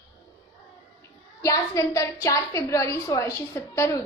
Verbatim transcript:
याच नंतर चार फेब्रुवारी सोळाशे सत्तर रोजी